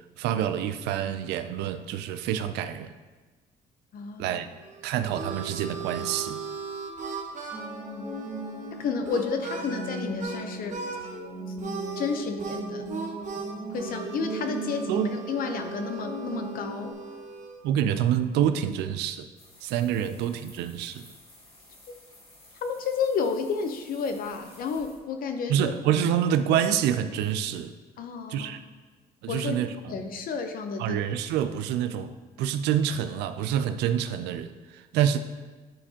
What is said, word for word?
发表了一番言论，就是非常感人，来探讨他们之间的关系。哦，他可能，我觉得他可能在里面算是真实一点的，会像，因为他的阶级没有另外两个那么那么高。我感觉他们都挺真实，三个人都挺真实。他们之间有一点虚伪吧，然后我感觉不是，我是说他们的关系很真实，就是哦，我说就是那种人设上的啊那个，人设不是那种不是真诚了，不是很真诚的人，但是